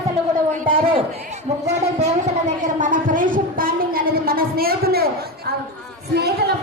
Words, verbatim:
కూడా ఉంటారు. ముక్కోటి దేవతల దగ్గర మన ఫ్రెండ్షిప్ బాండింగ్ అనేది మన స్నేహితులు స్నేహితుల